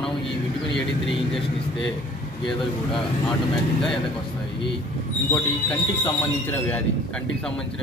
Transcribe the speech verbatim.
మనం ఈ vitamin A D three injection ఇస్తే గేదెలు కూడా ఆటోమేటిక్గా ఎదకొస్తాయి. ఇంకోటి కంటికి సంబంధించిన వ్యాధి కంటికి సంబంధించిన